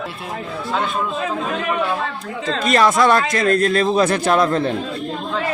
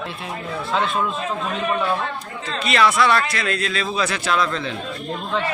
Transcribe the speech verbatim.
সাড়ে ষোলোশো টন জমির উপর লাগাবো। তো কি আশা রাখছেন এই যে লেবু গাছের চারা পেলেন? লেবু গাছ